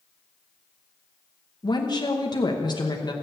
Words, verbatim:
When shall we do it, Mister McNutt?